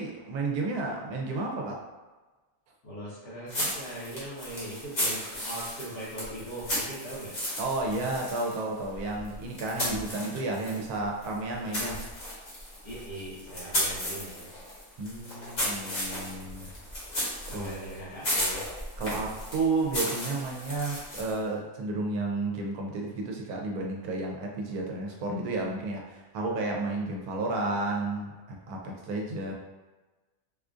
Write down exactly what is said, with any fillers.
main gamenya main game apa Pak? Kalau sekarang sih kayaknya main itu game Ark Survival Evolved, mungkin tahu nggak? Oh iya, tahu tahu tahu yang ini kan di hutan itu ya, yang bisa ramean mainnya. Iya, saya ada yang main. Hmm. Kalau aku biasanya mainnya uh, cenderung yang game kompetitif gitu sih Kak, dibanding ke yang R P G atau yang sport gitu ya mungkin ya. Aku kayak main game Valorant, Apex Legends.